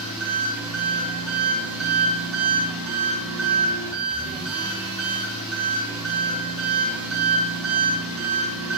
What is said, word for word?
(no speech)